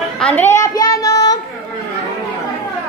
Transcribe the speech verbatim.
Andrea, piano!